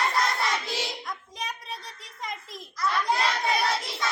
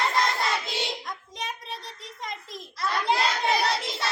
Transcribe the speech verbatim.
आपल्या प्रगतीसाठी आपल्या प्रगतीसाठी